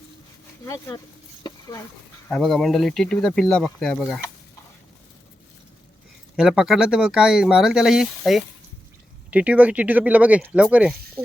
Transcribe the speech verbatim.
हा बघा मंडळी, टिटवीचा पिल्ला बघताय. हा बघा, याला पकडला तर काय मारल त्याला ही. आई टिटवी बघ, टिटवीचा पिल्ला बघे लवकर आहे.